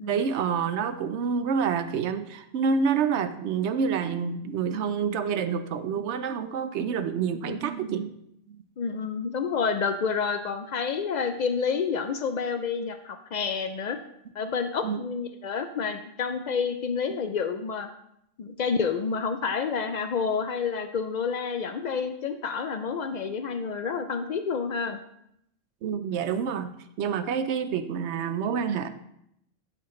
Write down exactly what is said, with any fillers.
Đấy, ờ, nó cũng rất là, kiểu, giống nó nó rất là, ừm, giống như là người thân trong gia đình thực thụ luôn á, nó hông có, kiểu như là, bị nhiều khoảng cách á chị. Ừm, ừm, đúng rồi, đợt vừa rồi còn thấy, ơ, Kim Lý dẫn Su Beo đi nhập học hè nữa, ở bên Úc Ừm. như vậy nữa, mà trong khi Kim Lý là Dượng mà, cha Dượng mà hổng phải là Hà Hồ hay là Cường Đô La dẫn đi, chứng tỏ là mối quan hệ giữa hai người rất là thân thiết luôn ha. Ừm, dạ đúng rồi, nhưng mà cái cái việc mà mối quan hệ